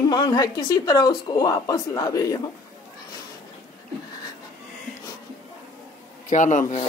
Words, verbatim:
मांग है किसी तरह उसको वापस लावे यहाँ। क्या नाम है?